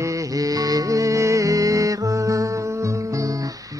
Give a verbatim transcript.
(no speech)